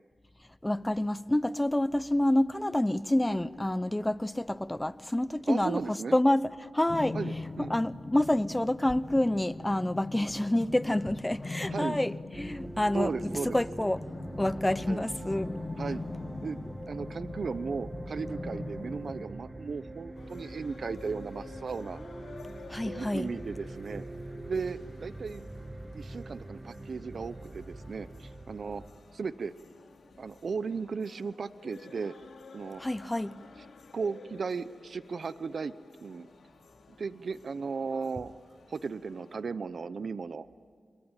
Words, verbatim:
わかります。なんかちょうど私もあのカナダにいちねんあの留学してたことがあって、その時あ、のあのホそうなんですね。ストマザー、はい、はい。あのまさにちょうどカンクンにあのバケーションに行ってたので、はい。はい、あのそうです、そうすごいです。こうわかりはい。ます。はい。で、あの、カンクンはもうカリブ海で目の前が、ま、もう本当に絵に描いたような真っ青なはいはい。海でですね。で、大体いっしゅうかんとかのパッケージが多くてですね、あの、すべて、あの、オールインクルーシブパッケージで、その、はいはい。飛行機代、宿泊代金、で、げあの、ホテルでの食べ物、飲み物、